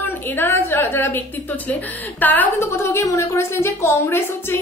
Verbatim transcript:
কারণ এনারা যারা ব্যক্তিত্ব ছিলেন তারাও কিন্তু কোথাও গিয়ে মনে করেছিলেন যে কংগ্রেস হচ্ছে